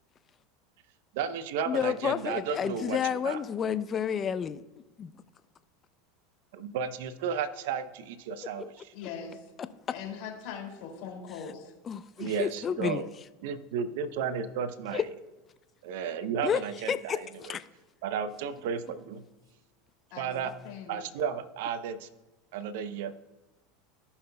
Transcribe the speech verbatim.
That means you have no, an agenda. Prophet, I don't know what you I went to work very early. But you still had time to eat your sandwich. Yes, and had time for phone calls. Yes, so this, this one is not my... Uh, you have an agenda anyway, but I'll still pray for you. Father, as you have added another year